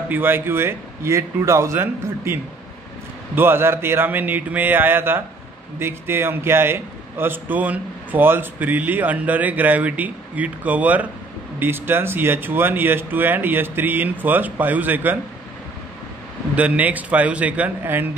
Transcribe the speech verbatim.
P Y Q है ये two thousand thirteen दो हज़ार तेरह में नीट में ये आया था। देखते हम क्या है। A stone falls freely under a gravity, it cover distance H one H two and H three in first five second, the next five second and